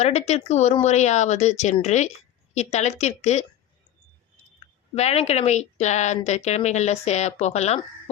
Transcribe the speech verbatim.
வருடத்திற்கு ஒரு முறையாவது சென்று இத்தலத்திற்கு வியாழக்கிழமை அந்த கிழமைகளில் சே போகலாம்.